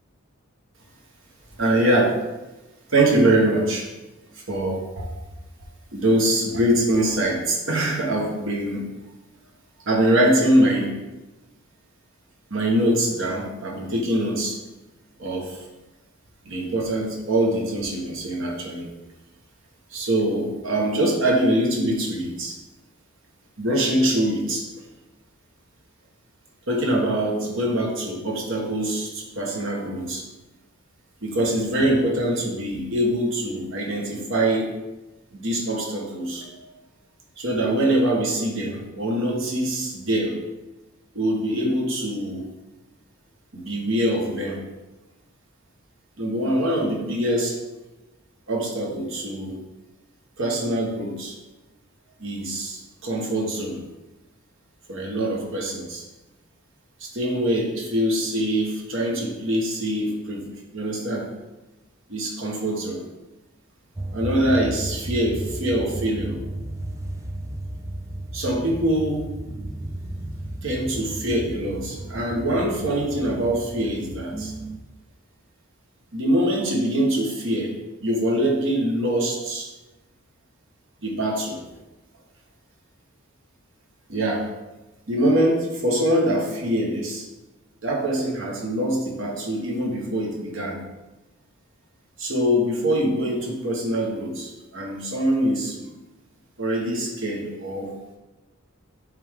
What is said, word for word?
Uh, yeah, thank you very much for those great insights. I've been I've been writing my my notes down. I've been taking notes of the importance, all the things you've been saying actually. So um, just adding a little bit to it, brushing through it, talking about going back to obstacles to personal growth, because it's very important to be able to identify these obstacles so that whenever we see them or notice them, we'll be able to be aware of them. Number one, one of the biggest obstacles to personal growth is comfort zone for a lot of persons. Staying where it feels safe, trying to play safe, pre- you understand? Is comfort zone. Another is fear, fear of failure. Some people tend to fear a lot. And one funny thing about fear is that the moment you begin to fear, you've already lost the battle. Yeah. The moment for someone that fears, that person has lost the battle even before it began. So before you go into personal growth and someone is already scared or